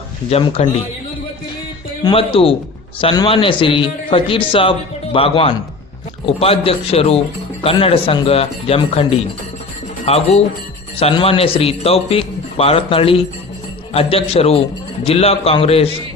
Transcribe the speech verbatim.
ಜಮಖಂಡಿ ಮತ್ತು ಸನ್ಮಾನ್ಯ ಶ್ರೀ ಫಕೀರ್ ಸಾಬ್ ಬಾಗ್ವಾನ್, ಉಪಾಧ್ಯಕ್ಷರು ಕನ್ನಡ ಸಂಘ ಜಮಖಂಡಿ, ಹಾಗೂ ಸನ್ಮಾನ್ಯ ಶ್ರೀ ತೌಫೀಕ್ ಪಾರತ್ನಳ್ಳಿ, ಅಧ್ಯಕ್ಷರು ಜಿಲ್ಲಾ ಕಾಂಗ್ರೆಸ್